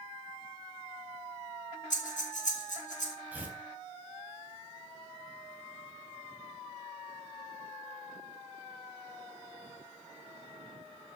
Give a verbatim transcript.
(no speech)